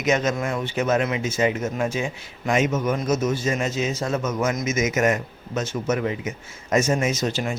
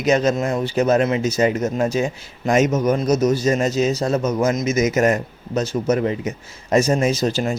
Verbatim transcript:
क्या करना है उसके बारे में डिसाइड करना चाहिए, ना ही भगवान को दोष देना चाहिए। साला भगवान भी देख रहा है बस ऊपर बैठ के, ऐसा नहीं सोचना चाहिए।